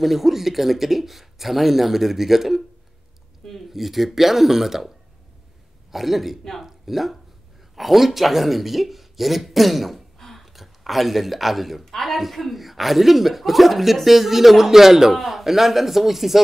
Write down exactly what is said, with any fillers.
ምን ሁሉ ቀን እቅዴ ሰማይና ምድር ቢገጥም ኢትዮጵያ ነው መመጣው አይደል እንዴ እና አሁን እጭ ሀገር ነኝ ብዬ የልብን ነው አለል አለልም አላልኩም አይደለም ምክንያቱም ልብ እዚህ ነው ሁሉ ያለው እና አንዳንድ ሰዎች ሲሰሩ